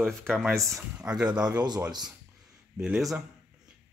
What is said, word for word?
vai ficar mais agradável aos olhos, beleza?